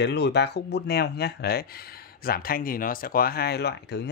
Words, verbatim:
tiến lùi ba khúc bút neo nhé. Đấy, giảm thanh thì nó sẽ có hai loại. Thứ nhất